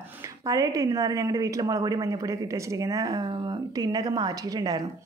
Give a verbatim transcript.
പഴയ ടിന്നെന്ന് പറഞ്ഞാൽ ഞങ്ങളുടെ വീട്ടിൽ മുളക് പൊടി മഞ്ഞൾപ്പൊടിയൊക്കെ ഇട്ട് വെച്ചിരിക്കുന്ന ടിന്നൊക്കെ മാറ്റിയിട്ടുണ്ടായിരുന്നു.